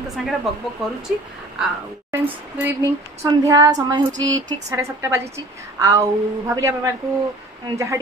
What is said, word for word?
सागे बक बक करुच्ची। Friends good evening. संध्या समय हूँ ठीक साढ़े सातटा बाजी। आउ भाविली आप जहाँ